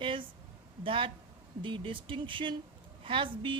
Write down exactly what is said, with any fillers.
is that the distinction has been